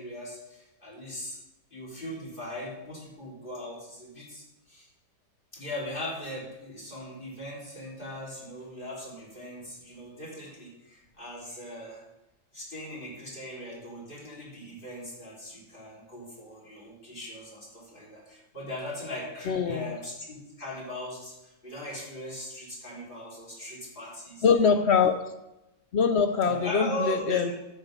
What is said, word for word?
areas, at least you feel the vibe. Most people will go out. It's a bit, yeah, we have uh, some event centers, you know, we have some events, you know, definitely as uh, staying in a Christian area, there will definitely be events that you can go for, your occasions and stuff like that. But there are nothing like Mm. um, street carnivals. We don't experience street carnivals or street parties No here. knockout. No knockout. They don't play. Well, Um,